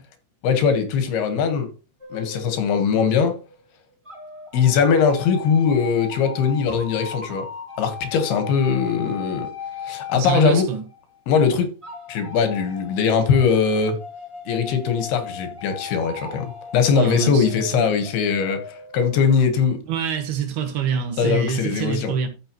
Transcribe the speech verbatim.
Ouais, tu vois, les Twitch Iron Man, même si certains sont moins, moins bien, ils amènent un truc où, euh, tu vois, Tony va dans une direction, tu vois. Alors que Peter, c'est un peu. euh, À C'est part, l'inverse, j'avoue, quoi. moi, le truc, j'ai- ouais, du, du délire un peu euh, héritier de Tony Stark, j'ai bien kiffé en vrai, tu vois, quand même. La scène dans le Ouais, vaisseau, où il fait ça, où il fait euh, comme Tony et tout. ouais, ça c'est trop trop bien. Ça, j'avoue que C'est c'est c'est des c'est trop émotions. bien.